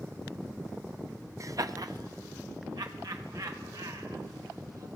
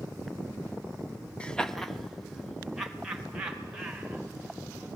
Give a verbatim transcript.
(no speech)